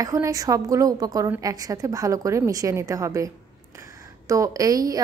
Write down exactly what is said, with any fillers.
এখন এই সবগুলো উপকরণ একসাথে ভালো করে মিশিয়ে নিতে হবে। তো এই